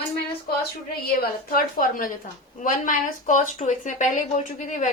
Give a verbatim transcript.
one minus cos two ये वाला third formula जो था one minus cos two x में पहले ही बोल चुकी थी